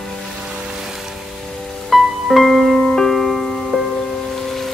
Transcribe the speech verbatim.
(no speech)